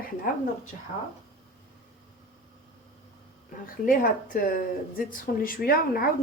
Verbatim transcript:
راح نعاود نرجعها، نخليها تزيد تسخن لي شويه ونعاود